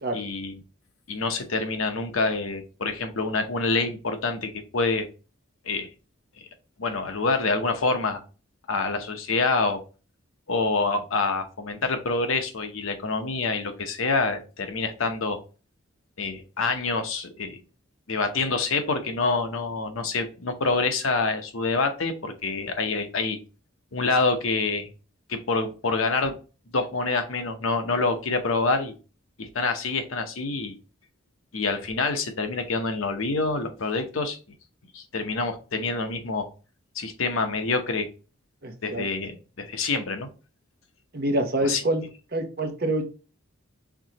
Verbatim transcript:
claro. y, y no se termina nunca de, por ejemplo, una, una ley importante que puede, eh, eh, bueno, ayudar de alguna forma a la sociedad o, o a, a fomentar el progreso y la economía y lo que sea, termina estando eh, años eh, debatiéndose porque no, no, no, se, no progresa en su debate, porque hay, hay un lado que, que por, por ganar dos monedas menos no, no lo quiere aprobar y, y están así, están así y, y al final se termina quedando en el olvido los proyectos y, y terminamos teniendo el mismo sistema mediocre desde, desde siempre, ¿no? Mira, ¿sabes cuál, cuál creo